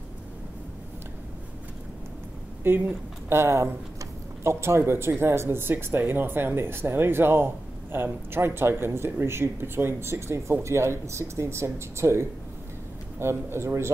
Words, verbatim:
In um, October two thousand sixteen, I found this. Now, these are um, trade tokens that were issued between sixteen forty-eight and sixteen seventy-two um, as a result